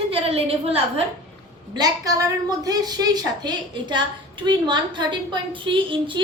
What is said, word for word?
যারা Lenovo লাভার, black কালারের মধ্যে, সেই সাথে এটা two in one thirteen point three inch